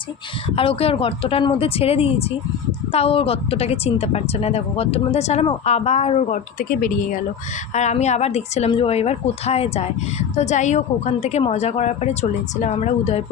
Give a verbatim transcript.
যাচ্ছি, আর ওকে ওর গর্তটার মধ্যে ছেড়ে দিয়েছি, তাও ওর গর্তটাকে চিনতে পারছে না। দেখো গর্তর মধ্যে ছাড়লাম, আবার ওর গর্ত থেকে বেরিয়ে গেল, আর আমি আবার দেখছিলাম যে ও এবার কোথায় যায়। তো যাই হোক, ওখান থেকে মজা করার পরে চলে এসেছিলাম আমরা উদয়পুর।